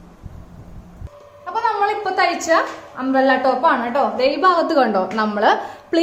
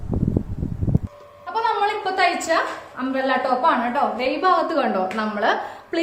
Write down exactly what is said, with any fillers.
അപ്പൊ നമ്മളിപ്പോ തയ്ച്ച അംബ്രല്ല ടോപ്പാണ് കേട്ടോ. ഈ ഭാഗത്ത് കണ്ടോ നമ്മള്